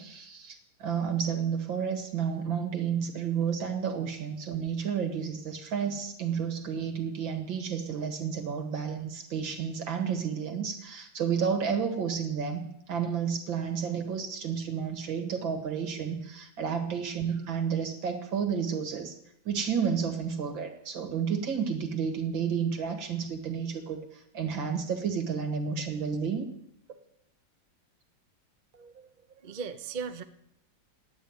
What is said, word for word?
uh, observing the forests, mount, mountains, rivers, and the ocean. So, nature reduces the stress, improves creativity, and teaches the lessons about balance, patience, and resilience. So, without ever forcing them, animals, plants, and ecosystems demonstrate the cooperation, adaptation, and the respect for the resources, which humans often forget. So, don't you think integrating daily interactions with the nature could enhance the physical and emotional well being? Yes, you're right.